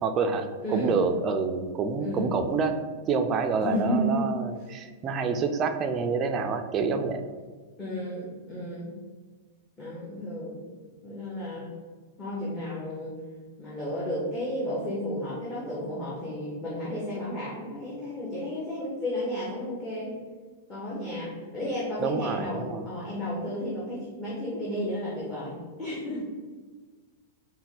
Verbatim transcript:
hoặc là cũng Ừm. được, ừ, cũng cũng Ừm. cũng đó, chứ hông phải, gọi là, nó nó nó hay, xuất sắc hay như như thế nào á, kiểu giống vậy. Ừm, ừm. Đó, thường cho nên là thôi chừng nào mà lựa được cái bộ phim phù hợp, cái đối tượng phù hợp thì mình hãy đi xem ở rạp, thấy thấy chị thấy xem phim ở nhà cũng ô kê, coi ở nhà, nếu như em coi phim Đúng thì em rồi, đúng đầu rồi. ờ, em đầu tư thêm một cái ch máy chiếu mini nữa là tuyệt vời.